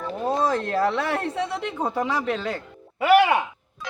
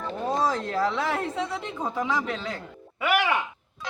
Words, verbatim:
অ ইয়ালৈ আহিছে যদি ঘটনা বেলেগ